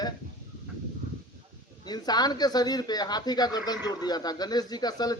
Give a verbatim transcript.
इंसान के शरीर पे हाथी का गर्दन जोड़ दिया था। गणेश जी का सल